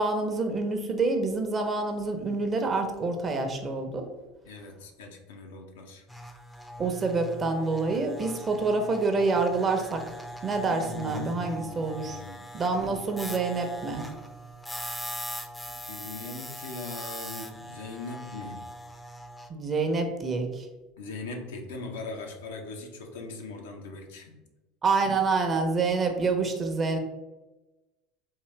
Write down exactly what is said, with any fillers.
zamanımızın ünlüsü değil, bizim zamanımızın ünlüleri artık orta yaşlı oldu. Evet, gerçekten öyle oldular. O sebepten dolayı biz fotoğrafa göre yargılarsak ne dersin abi, hangisi olur? Damla Su mu Zeynep mi? Zeynep ya. Zeynep mi? Zeynep diyek. Zeynep tek değil mi? Kara kaş, kara göz hiç yoktan bizim oradandır belki. Aynen aynen, Zeynep yapıştır Zeynep.